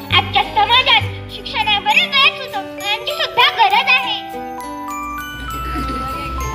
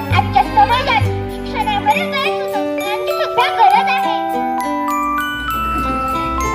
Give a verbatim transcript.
आजच्या समाजात शिक्षणाबरोबर मुलांची सुद्धा गरज आहे.